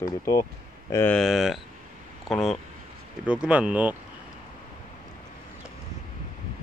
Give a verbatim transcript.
といると、えー、このろくばんの